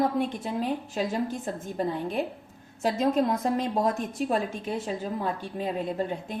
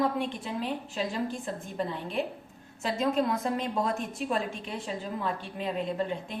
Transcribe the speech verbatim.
हम अपने किचन में शलजम की सब्ज़ी बनाएंगे। सर्दियों के मौसम में बहुत ही अच्छी क्वालिटी के शलजम मार्केट में अवेलेबल रहते हैं।